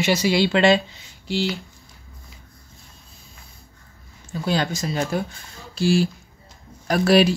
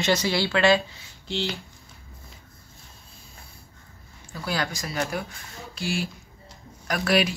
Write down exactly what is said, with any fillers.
से यही पढ़ा है कि हमको यहाँ पे समझाते हो कि अगर